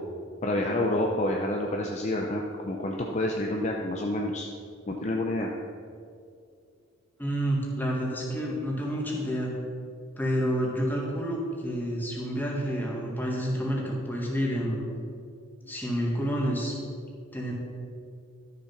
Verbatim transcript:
Para viajar a Europa o viajar a lugares así, ¿verdad? ¿Cómo cuánto puede salir un viaje, más o menos? ¿No tiene alguna idea? Mm, la verdad es que no tengo mucha idea, pero yo calculo que si un viaje a un país de Centroamérica puede salir en cien mil colones,